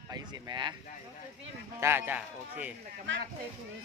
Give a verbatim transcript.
ไปสิแม่จ้าจ้าโอเค